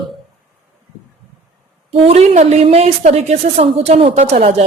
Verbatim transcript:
पूरी नली में इस तरीके से संकुचन होता चला जाए।